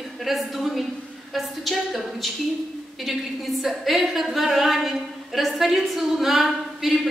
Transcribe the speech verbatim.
раздумий, отстучат каблучки, перекликнется эхо дворами, растворится луна, переплетется